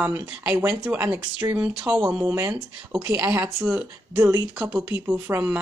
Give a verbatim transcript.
Um, I went through an extreme tower moment. Okay, I had to delete a couple people from